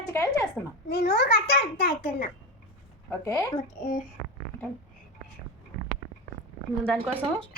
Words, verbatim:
కజ్జికాయలు చేస్తున్నా. నేను కట్టేస్తున్నా. ఓకే, దానికోసం